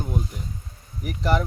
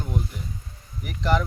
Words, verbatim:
बोलते हैं। ये कार